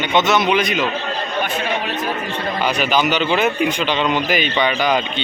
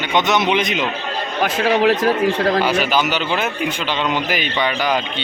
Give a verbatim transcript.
কত দাম বলেছিল? পাঁচশো টাকা বলেছিল, তিনশো টাকা। আচ্ছা, দাম দর করে তিনশো টাকার মধ্যে এই পায়রাটা আর কি